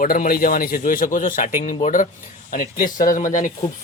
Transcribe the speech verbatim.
border મળી જવાની છે, જોઈ શકો છો સ્ટાર્ટિંગની બોર્ડર, અને એટલી સરસ મજાની ખૂબ